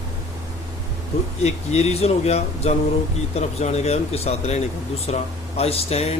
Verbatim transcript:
तो एक ये रीज़न हो गया जानवरों की तरफ जाने का, उनके साथ रहने का। दूसरा, आई स्टैंड